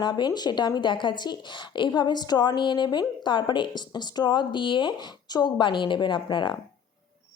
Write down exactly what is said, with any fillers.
বানাবেন সেটা আমি দেখাচ্ছি। এইভাবে স্ট্র নিয়ে নেবেন, তারপরে স্ট্র দিয়ে চোখ বানিয়ে নেবেন আপনারা।